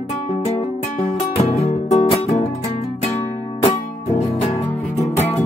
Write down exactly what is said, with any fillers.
(no speech)